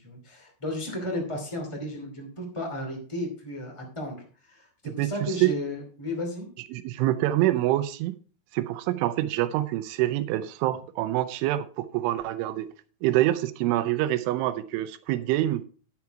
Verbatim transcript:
Tu vois? Donc je suis quelqu'un de patient, c'est-à-dire je ne je ne peux pas arrêter et puis, heu, attendre. C'est pour Mais ça tu que sais, j'ai oui, vas-y? je je je me permets, moi aussi, c'est pour ça qu'en fait, j'attends qu'une série, elle sorte en entière pour pouvoir la regarder. Et d'ailleurs, c'est ce qui m'est arrivé récemment avec, heu, Squid Game.